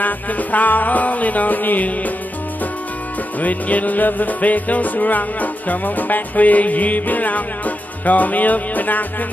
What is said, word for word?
can call it on you. When your love affair goes wrong, come on back where you belong. Call me up and I can